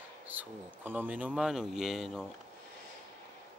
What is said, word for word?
そう、この目の前の家の